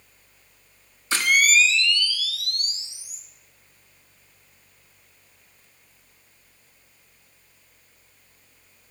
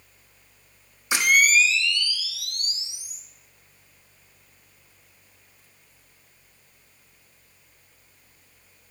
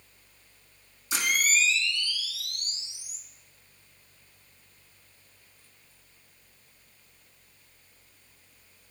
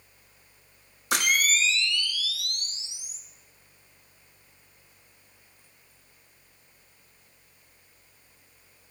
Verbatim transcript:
(no speech)